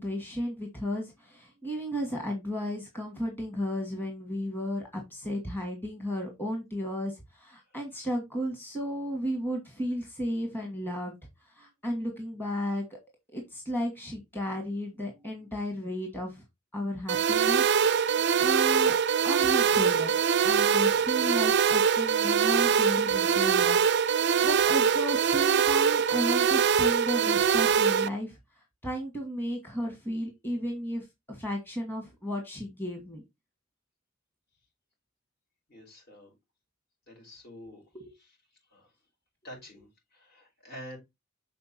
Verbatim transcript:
patient with us, giving us advice, comforting us when we were upset, hiding her own tears and struggles so we would feel safe and loved. And looking back, it's like she carried the entire weight of our happiness uh, on her shoulders. And I feel like I can never fully repay her. But at the same time, I want to spend the rest of my life trying to make her feel even if a fraction of what she gave me. Yes, uh, that is so uh, touching. And